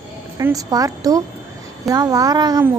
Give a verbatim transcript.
Friends, part two இதான் வாராக movie.